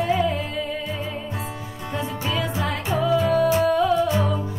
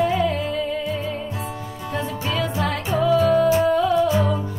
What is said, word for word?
'cause it feels like home.